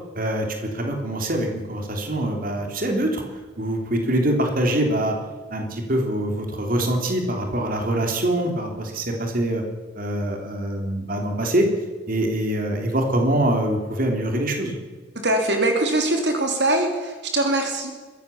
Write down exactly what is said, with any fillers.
Bah, tu peux très bien commencer avec une conversation, heu, bah, tu sais, neutre, où vous pouvez tous les deux partager, bah, un petit peu vo votre ressenti par rapport à la relation, par rapport à ce qui s'est passé, heu heu, hem, bah, dans le passé et et heu, et voir comment, heu, vous pouvez améliorer les choses. Tout à fait. Bah, écoute, je vais suivre tes conseils. Je te remercie.